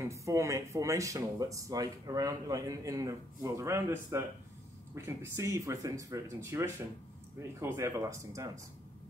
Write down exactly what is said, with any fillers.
forma formational that's like around, like in, in the world around us that we can perceive with introverted intuition, that he calls the everlasting dance.